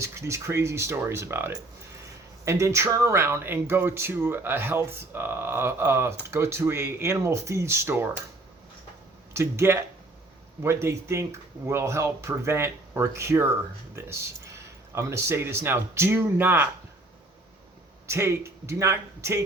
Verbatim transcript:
these crazy stories about it, and then turn around and go to a health, uh, uh, go to a animal feed store to get what they think will help prevent or cure this. I'm going to say this now: do not take, do not take.